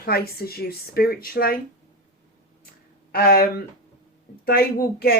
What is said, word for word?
places you spiritually. Um, they will get